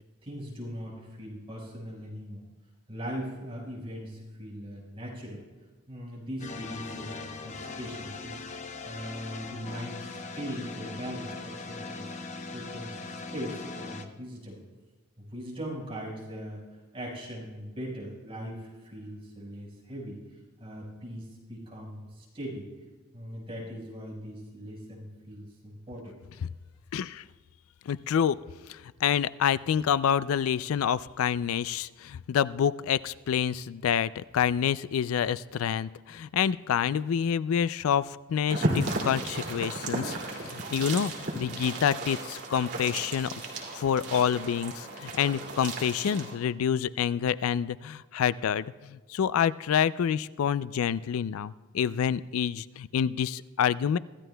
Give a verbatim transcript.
Things do not feel personal anymore. Life uh, events feel uh, natural. Mm, these days, uh, especially, uh, mind stays balanced, but opens space for wisdom. Wisdom guides uh, action better. Life feels less heavy. Uh, peace becomes steady. Mm, that is why this lesson feels important. True. And I think about the lesson of kindness. The book explains that kindness is a strength and kind behavior softness difficult situations. You know, the Gita teaches compassion for all beings and compassion reduce anger and hatred. So I try to respond gently now, even is in this argument.